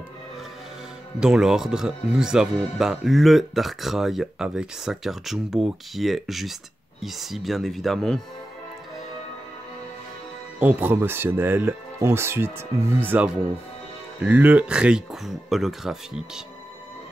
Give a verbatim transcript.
Dans l'ordre, nous avons ben, le Darkrai avec sa carte Jumbo qui est juste ici bien évidemment. En promotionnel. Ensuite, nous avons le Raikou holographique.